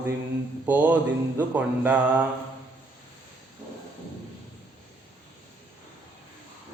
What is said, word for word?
బోధించుకొండ